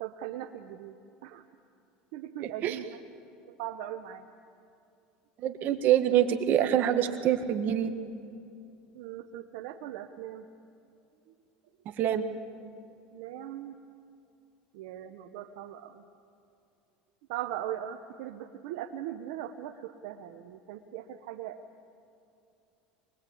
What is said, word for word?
طب خلينا في الجديد. سيبك من القديم، صعب قوي معايا. طيب انت ايه دنيتك، ايه اخر حاجة شفتيها في الجديد؟ مسلسلات ولا افلام؟ افلام. افلام. يا الموضوع صعب قوي، صعب قوي قوي افتكرك، بس كل الافلام الجديده يعتبر شفتها، يعني ما كانش في اخر حاجه